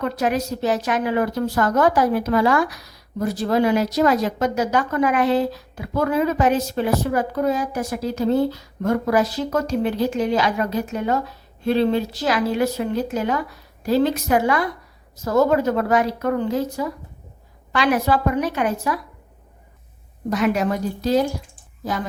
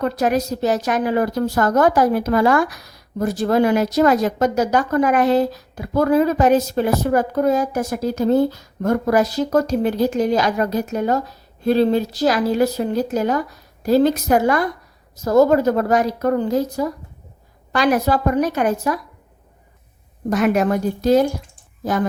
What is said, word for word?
कोटच्या recipe या चॅनलवर तुमचं स्वागत। आज मी तुम्हाला भुर्जी बनवण्याची माझी एक पद्धत दाखवणार आहे। तर पूर्ण व्हिडिओ पा रेसिपीला सुरुवात करूया। त्यासाठी इथे मी भरपूर अशी कोथिंबीर घेतलेली, अद्रक घेतलेलं, हिरवी मिरची आणि लसूण घेतलेलं, ते मिक्सरला ओबडधोबड बारीक करून घ्यायचं। पाण्याचा वापर नाही करायचा। भांड्यामध्ये तेल, यामध्ये